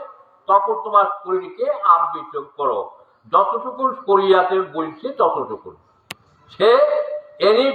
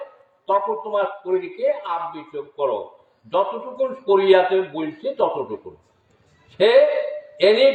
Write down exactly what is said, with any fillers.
তখন তোমার শরীরকে আবৃত করো, যতটুকু শরীয়তে বলছে ততটুকু। সে এনি